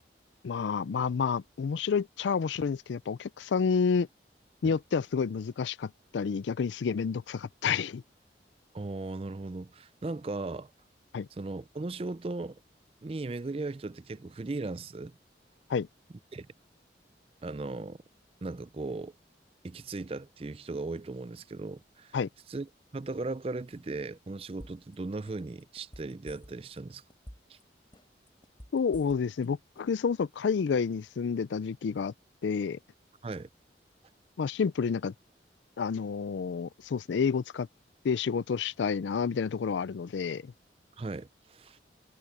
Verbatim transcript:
まあまあまあ、面白いっちゃ面白いんですけど、やっぱお客さんによってはすごい難しかったり、逆にすげえめんどくさかったり。ああ、なるほど。なんか、はい。その、この仕事に巡り合う人って結構フリーランスはい。で、あの、なんかこう、行き着いたっていう人が多いと思うんですけど、はい。普通に働かれてて、この仕事ってどんな風に知ったり出会ったりしたんですか？そうですね。僕、そもそも海外に住んでた時期があって、はい。まあシンプルになんか、あのーそうですね。英語使って仕事したいな、みたいなところはあるので、はい。